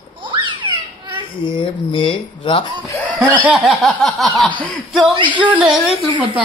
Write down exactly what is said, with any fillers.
ये मेरा तुम क्यों ले रहे तुम बता।